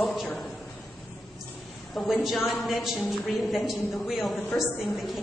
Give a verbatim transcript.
But when John mentioned reinventing the wheel, the first thing that came